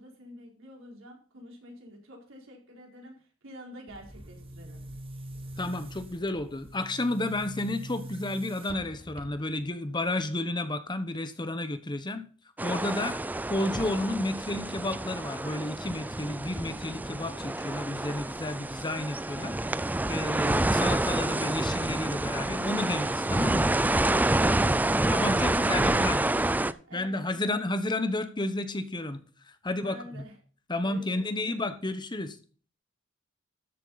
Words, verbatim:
Seni bekliyor olacağım. Konuşma için de çok teşekkür ederim. Planı da gerçekleştirelim. Tamam, çok güzel oldu. Akşamı da ben seni çok güzel bir Adana restoranına, böyle gö- baraj gölüne bakan bir restorana götüreceğim. Orada da Kolcuoğlu'nun metrelik kebapları var. Böyle iki metrelik, bir metrelik kebap çekiyorlar. Üzerine güzel bir dizayn yapıyorlar. Ee, salataları ve yeşilleriyle beraber. Onu denemek istiyorum. Tamam, çok güzel yapıyorlar. Ben de Haziran, Haziran'ı dört gözle çekiyorum. Hadi Ben bakalım. de. Tamam, kendine iyi bak. Görüşürüz.